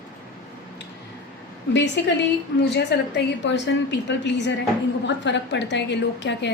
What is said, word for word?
basically मुझे ऐसा लगता है ये पर्सन पीपल प्लीजर है, इनको बहुत फ़र्क पड़ता है कि लोग क्या कह